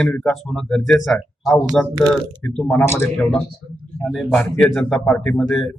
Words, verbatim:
विकास होणं गरजेचं आहे हा उदात्त हेतू मनामध्ये ठेवला आणि भारतीय जनता पार्टीमध्ये